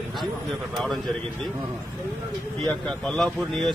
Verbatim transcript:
రావడం జరిగింది. ఈ యొక్క కొల్లాపూర్ నియోజక